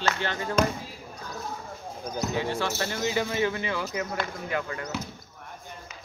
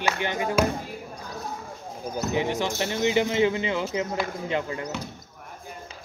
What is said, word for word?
लग गया आगे जो भाई ये जो सस्ता वीडियो में ये भी नहीं होगा कैमरा एकदम जा पड़ेगा।